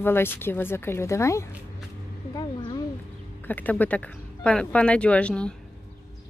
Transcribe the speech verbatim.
Волосики его заколю, давай? Давай. Как-то бы так понадежней.